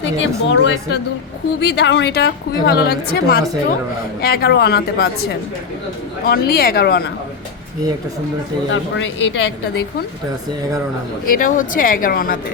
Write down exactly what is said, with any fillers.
থেকে বড় একটা দুল, খুবই দারুণ, এটা খুবই ভালো লাগছে। মাত্র এগারো আনাতে পাচ্ছেন, অনলি এগারো আনা। এই একটা সুন্দর, তারপরে এটা একটা দেখুন, এটা আছে এগারো আনা, এটা হচ্ছে এগারো আনাতে।